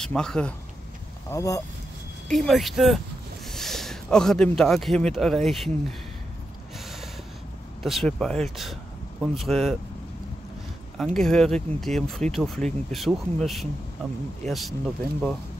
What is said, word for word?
mache. Aber ich möchte auch an dem Tag hiermit erreichen, dass wir bald unsere Angehörigen, die am Friedhof liegen, besuchen müssen am ersten November.